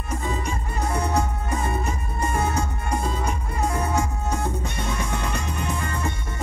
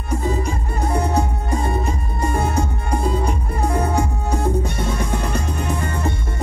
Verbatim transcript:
(no speech)